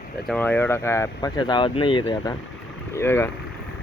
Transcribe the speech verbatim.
त्याच्यामुळे एवढा काय पक्षाचा आवाज नाही येत आता. हे बघा